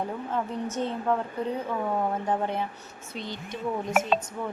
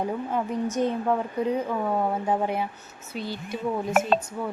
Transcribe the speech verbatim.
win ചെയ്യുമ്പോൾ അവർക്കൊരു എന്താ പറയുക സ്വീറ്റ് പോലെ സ്വീറ്റ്സ് പോലെ